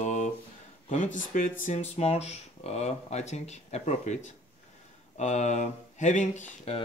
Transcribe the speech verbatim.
So community spirit seems more, uh, I think, appropriate. Uh, having uh,